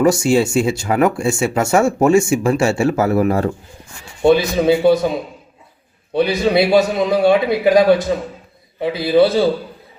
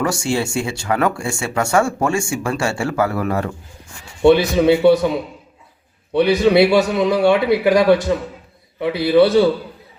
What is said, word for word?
CI CH Hanok, SA Prasad, police సిబ్బంది తదితరులు పాల్గొన్నారు. పోలీసులు మీకోసం పోలీసులు మీకోసం ఉన్నాం కాబట్టి మేము ఇక్కడ దాకా వచ్చినాం. కాబట్టి ఈరోజు